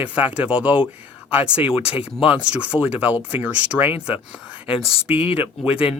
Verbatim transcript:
effective, although I'd say it would take months to fully develop finger strength and speed within